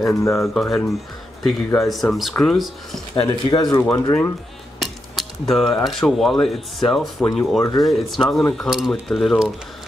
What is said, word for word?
and uh, go ahead and pick you guys some screws. And if you guys were wondering, the actual wallet itself, when you order it, it's not gonna come with the little